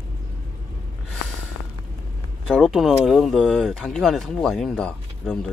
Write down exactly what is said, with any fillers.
자, 로또는 여러분들 단기간의 승부가 아닙니다. 여러분들